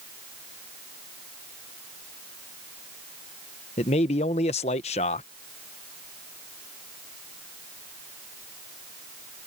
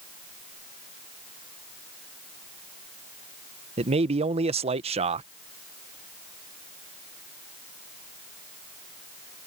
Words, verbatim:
It may be only a slight shock.